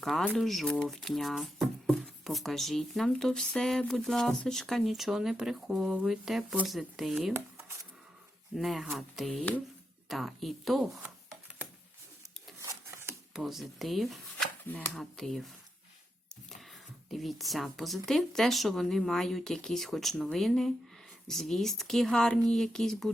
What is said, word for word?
до жовтня. Покажіть нам то все, будь ласочка, нічого не приховуйте. Позитив, негатив та ітог. Позитив, негатив. Дивіться, позитив – те, що вони мають якісь хоч новини, звістки гарні якісь будуть.